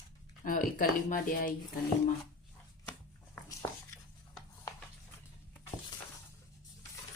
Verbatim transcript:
Oh, ikalima di ay, ikalima.